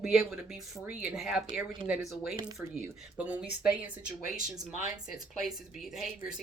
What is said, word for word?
be able to be free and have everything that is awaiting for you. But when we stay in situations, mindsets, places, behaviors,